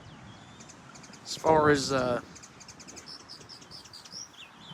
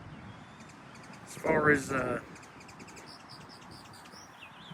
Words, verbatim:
As far as uh,